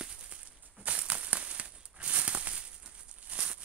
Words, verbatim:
(no speech)